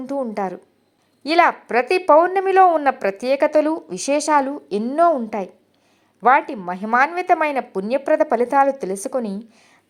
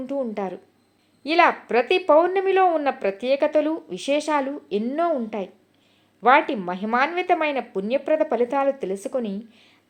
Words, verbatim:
ఉంటూ ఉంటారు. ఇలా ప్రతి పౌర్ణమిలో ఉన్న ప్రత్యేకతలు, విశేషాలు ఎన్నో ఉంటాయి. వాటి మహిమాన్వితమైన పుణ్యప్రద ఫలితాలు తెలుసుకొని